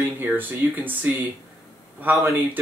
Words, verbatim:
here so you can see how many